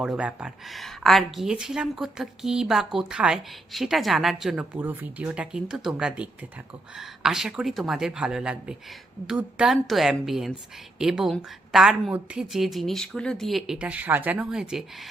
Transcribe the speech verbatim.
বড় ব্যাপার। আর গিয়েছিলাম কোথা কী বা কোথায় সেটা জানার জন্য পুরো ভিডিওটা কিন্তু তোমরা দেখতে থাকো, আশা করি তোমাদের ভালো লাগবে। দুর্দান্ত অ্যাম্বিয়েন্স এবং তার মধ্যে যে জিনিসগুলো দিয়ে এটা সাজানো হয়েছে